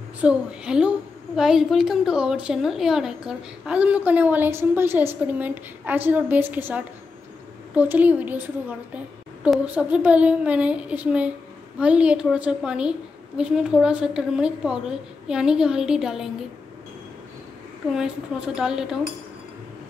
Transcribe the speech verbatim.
So hello guys, welcome to our channel A R hacker. आज हम लोग करने वाले हैं सिंपल से एक्सपेरिमेंट एसिड और बेस के साथ। तो चलिए वीडियो शुरू करते हैं। तो सबसे पहले मैंने इसमें भर लिया थोड़ा सा पानी, इसमें थोड़ा सा टर्मरिक पाउडर यानी कि हल्दी डालेंगे। तो मैं इसमें थोड़ा सा डाल लेता हूँ।